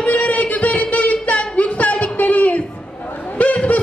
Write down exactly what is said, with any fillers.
Bilerek üzerinde yükseldikleri